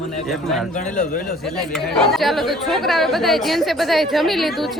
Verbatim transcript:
ચાલો તો છોકરાઓ બધા જેન્ટ્સે બધા જમી લીધું છે